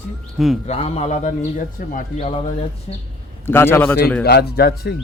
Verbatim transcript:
গ্রাম আলাদা নিয়ে যাচ্ছে, মাটি আলাদা যাচ্ছে, গাছ আলাদা চলে যাচ্ছে, গাছ যাচ্ছে